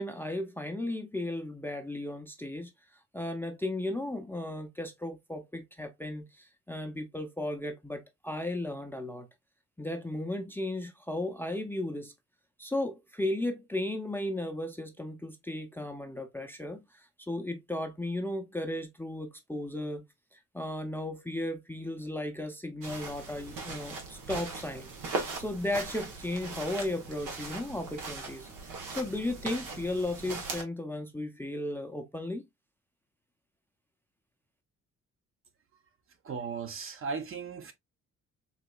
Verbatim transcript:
I finally failed badly on stage. Uh, nothing, you know, uh, catastrophic happened. Uh, people forget, but I learned a lot. That moment changed how I view risk. So failure trained my nervous system to stay calm under pressure. So it taught me, you know, courage through exposure. Uh, now fear feels like a signal, not a you know, stop sign. So that shift changed how I approach, you know, opportunities. So, do you think fear loses strength once we fail uh, openly? Of course, I think